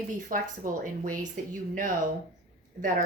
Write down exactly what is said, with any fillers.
Be flexible in ways that you know that are